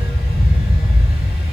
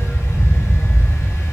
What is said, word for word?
(no speech)